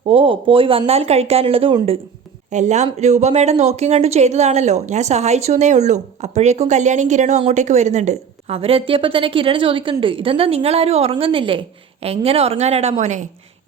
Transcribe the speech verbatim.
ഓ, പോയി വന്നാൽ കഴിക്കാനുള്ളതും ഉണ്ട്. എല്ലാം രൂപമേടം നോക്കിയും കണ്ടു ചെയ്തതാണല്ലോ, ഞാൻ സഹായിച്ചു എന്നേ ഉള്ളൂ. അപ്പോഴേക്കും കല്യാണിയും കിരണും അങ്ങോട്ടേക്ക് വരുന്നുണ്ട്. അവരെത്തിയപ്പോൾ തന്നെ കിരൺ ചോദിക്കുന്നുണ്ട്, ഇതെന്താ നിങ്ങളാരും ഉറങ്ങുന്നില്ലേ? എങ്ങനെ ഉറങ്ങാനാടാ മോനെ,